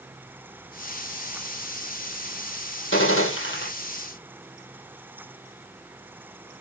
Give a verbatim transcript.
(no speech)